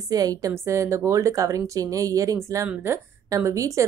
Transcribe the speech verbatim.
items இந்த gold covering chain இயரிங்ஸ்லாம் வந்து நம்ம வீட்டில்